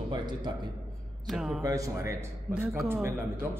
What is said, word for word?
Pas été tapé. C'est pourquoi ils sont arrêtés. Parce que quand tu mets la méthode,